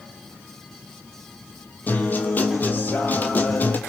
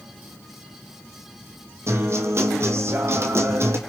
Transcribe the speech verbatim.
The sun